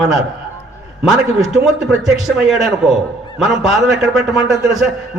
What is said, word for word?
అన్నారు. మనకి విష్ణుమూర్తి ప్రత్యక్షమయ్యాడు అనుకో, మనం పాదం ఎక్కడ పెట్టమంటారు తెలుసా?